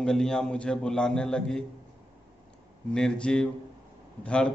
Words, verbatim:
उंगलियां मुझे बुलाने लगी। निर्जीव धड़